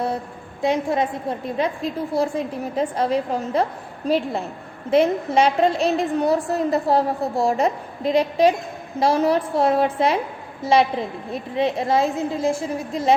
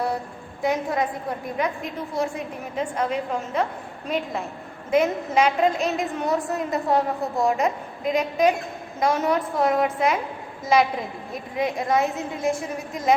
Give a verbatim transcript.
uh, then thoracic vertebra three to four centimeters away from the midline. Then lateral end is more so in the form of a border directed downwards, forwards and laterally. It lies in relation with the left